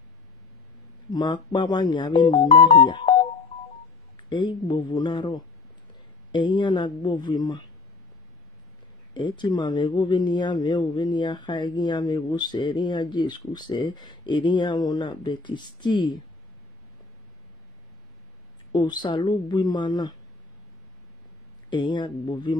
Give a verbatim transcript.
Makpa wanyabe nina hia. E gbovu naro. E yana gbovu ma. E ti ma mego venia meo venia haigia mego seria jesku se. Eria mona betisti. O salu buimana. E ya gbovu